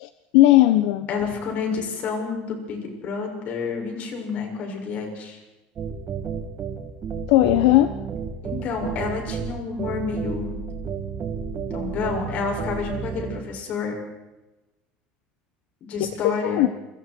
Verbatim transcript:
Lembro. Ela ficou na edição do Big Brother vinte e um, né, com a Juliette. Foi, aham. Então, ela tinha um humor meio tongão, ela ficava junto com aquele professor de história.